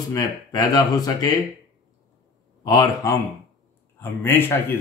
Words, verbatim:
में पैदा हो सके और हम हमेशा की